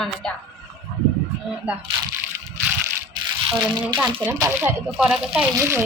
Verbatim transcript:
ആണ് കേട്ടോ. ഇതാ ഓരോന്ന് ഞാൻ കാണിച്ചു തരാം. പല കുറേയൊക്കെ കഴിഞ്ഞ് പോയി.